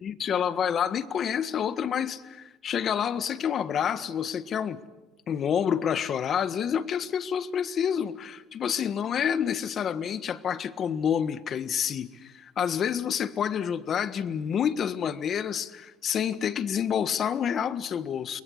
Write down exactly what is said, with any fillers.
Isso, ela vai lá, nem conhece a outra, mas chega lá, você quer um abraço, você quer um, um ombro para chorar, às vezes é o que as pessoas precisam. Tipo assim, não é necessariamente a parte econômica em si. Às vezes você pode ajudar de muitas maneiras sem ter que desembolsar um real do seu bolso.